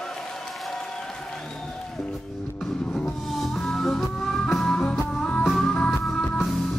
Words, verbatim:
(no speech)